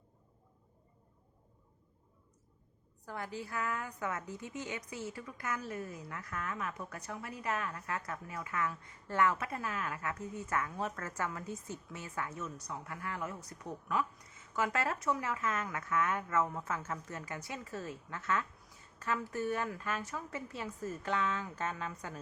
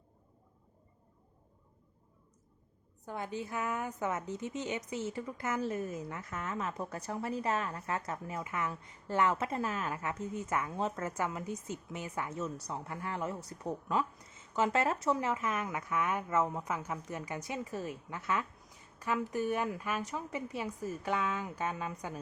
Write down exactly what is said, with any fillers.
สวัสดีค่ะสวัสดีพี่พี่ เอฟ ซี ทุกทุกท่านเลยนะคะมาพบกับช่องพนิดานะคะกับแนวทางลาวพัฒนานะคะพี่พี่จ๋างวดประจำวันที่สิบเมษายนสองพันห้าร้อยหกสิบหกเนาะก่อนไปรับชมแนวทางนะคะเรามาฟังคำเตือนกันเช่นเคยนะคะคำเตือนทางช่องเป็นเพียงสื่อกลางการนำเสนอ